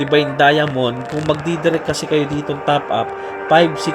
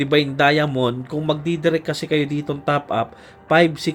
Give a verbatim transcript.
Divine Diamond, kung magdidirect kasi kayo ditong top up, five, six